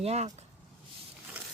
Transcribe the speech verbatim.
ยาก